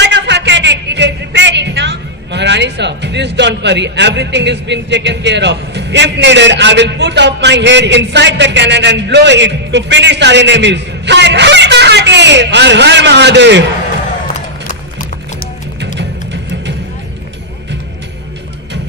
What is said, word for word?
One of our cannon, it is repairing now. Maharani sir, please don't worry. Everything is been taken care of. If needed, I will put off my head inside the cannon and blow it to finish our enemies. Har Har Mahadev! Har Har Mahadev!